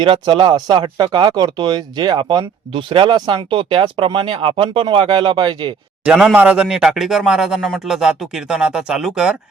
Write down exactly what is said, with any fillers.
चला असा हट्ट का करतोय? जे आपण दुसऱ्याला सांगतो त्याचप्रमाणे आपण पण वागायला पाहिजे. गजानन महाराजांनी टाकळीकर महाराजांना म्हटलं, जा तू कीर्तन आता चालू कर.